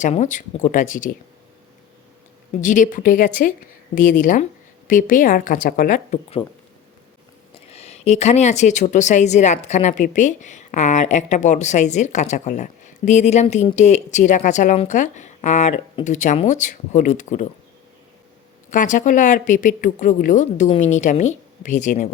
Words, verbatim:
চামচ গোটা জিরে। জিরে ফুটে গেছে, দিয়ে দিলাম পেঁপে আর কাঁচা কলার টুকরো। এখানে আছে ছোট সাইজের আধখানা পেঁপে আর একটা বড় সাইজের কাঁচা কলা। দিয়ে দিলাম তিনটে চেরা কাঁচা লঙ্কা আর দু চামচ হলুদ গুঁড়ো। কাঁচা কলা আর পেঁপের টুকরোগুলো দু মিনিট আমি ভেজে নেব।